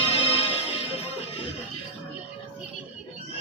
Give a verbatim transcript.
(no speech)